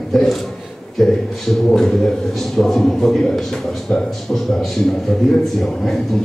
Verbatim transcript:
che se vuole vedere le situazioni un po' diverse basta spostarsi in un'altra direzione.